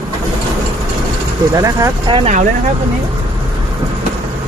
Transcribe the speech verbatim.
ติดแล้วนะครับแอร์หนาวเลยนะครับวันนี้